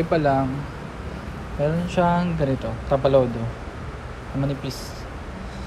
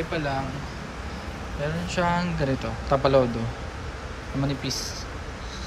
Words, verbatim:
pa lang, meron siyang ganito, tapalodo, manipis.